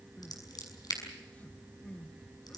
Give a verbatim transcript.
Mm. Mm.